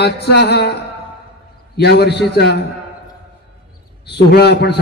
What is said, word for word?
आजचा हा या वर्षीचा सोहळा आपण